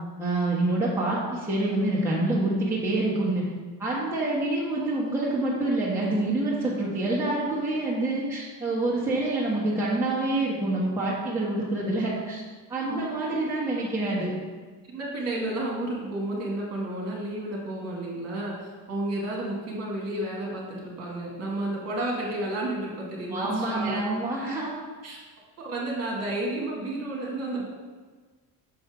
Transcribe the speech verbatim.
அ என்னோட பாட்டி சேலை வந்து எனக்கு கண்ல உறுத்திக்கிட்டே இருக்குங்க. அந்த நினைவு வந்து உங்களுக்கு மட்டும் இல்லங்க. அது யுனிவர்சல் ட்ரூத். எல்லாருக்குமே வந்து அ ஒரு சேலையில நமக்கு கண்ணாவே இருக்கும். நம்ம பாட்டிகள் உடுத்துறதுல. அந்த மாதிரி தான் நெனைக்கிறேன் அது. சின்ன பிள்ளைலலாம் ஊருக்கு போம்போது என்ன பண்ணுவோம்னா, லீவ்ல போவோம் இல்லைங்களா? அவங்க ஏதாவது முக்கியமா வெளிய வேல பார்த்துட்டு இருப்பாங்க. நம்ம அந்த புடவ கட்டி விளையாண்டுட்டு இருப்போம் தெரியுமா? ஆமாங்க, ஸ்ட்ராங்கா. ஆமா. அப்ப வந்து நான் தைரியமா பீரோல இருந்து அந்த